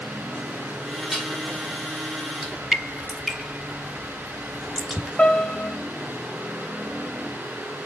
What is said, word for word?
(no speech)